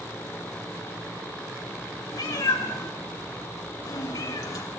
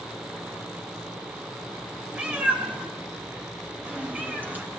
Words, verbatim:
(no speech)